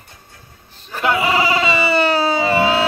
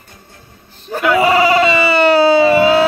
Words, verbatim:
上一